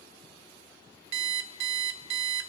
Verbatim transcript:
(no speech)